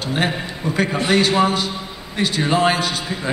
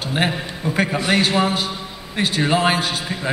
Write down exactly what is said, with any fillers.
And there, we'll pick up these ones, these two lines, just pick those